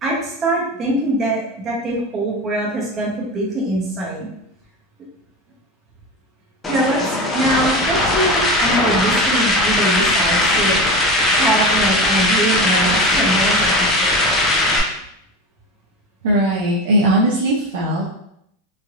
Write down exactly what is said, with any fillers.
I'd start thinking that, that the whole world has gone completely insane. Notes now fifteen and my listening under the side to having and being an extra. Right. I honestly felt